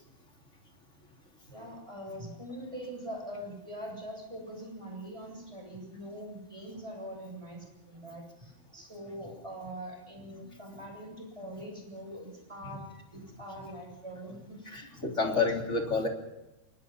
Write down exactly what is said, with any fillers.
Yeah, uh, school days, uh, uh, we are just focusing only on studies, no games are all in my school, right? So, uh, in comparing to college, no, it's art, it's our life, bro. Comparing to the college.